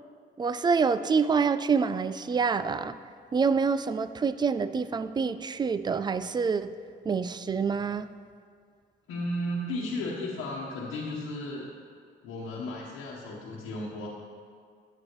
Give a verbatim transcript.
我是有计划要去马来西亚啦，你有没有什么推荐的地方必去的，还是美食吗？嗯，必去的地方肯定就是我们马来西亚的首都吉隆坡。